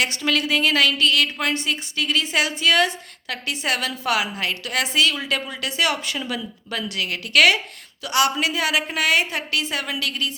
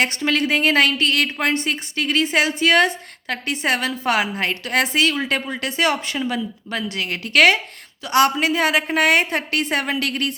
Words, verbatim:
Next में लिख देंगे अट्ठानवे पॉइंट सिक्स डिग्री सेल्सियस, सैंतीस फ़ारेनहाइट। तो ऐसे ही उल्टे पुल्टे से ऑप्शन बन बन जाएंगे, ठीक है। तो आपने ध्यान रखना है सैंतीस डिग्री